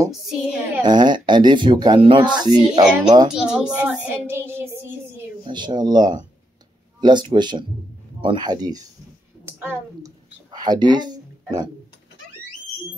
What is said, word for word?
see him. Uh-huh. And if you cannot see Allah, Allah indeed he sees you. MashaAllah. Last question on hadith. Um, hadith. Um, no.